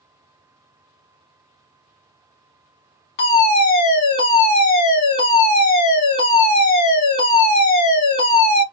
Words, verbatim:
(no speech)